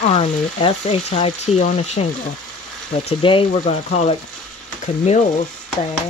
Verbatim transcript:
Army, S H I T on the shingle. But today we're going to call it Camille's thing.